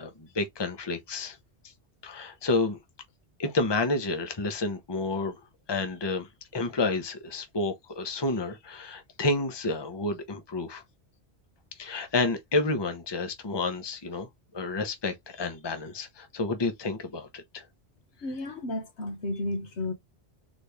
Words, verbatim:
uh, big conflicts. So, if the manager listened more and uh, employees spoke uh, sooner, things uh, would improve. And everyone just wants, you know, uh, respect and balance. So, what do you think about it? Yeah, that's completely true.